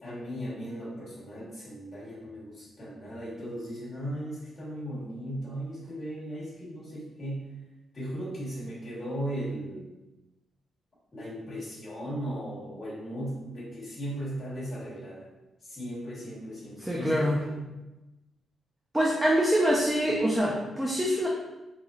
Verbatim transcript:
A mí, a mí en lo personal, Zendaya no me gusta nada y todos dicen, ay, es que está muy bonito, ay, es que vele, ay, es que no sé qué. Te juro que se me quedó el, la impresión o, o el mood de que siempre está desarreglada. Siempre, siempre, siempre. Sí, No sé por claro. qué. Pues a mí se me hace, o sea, pues sí es una.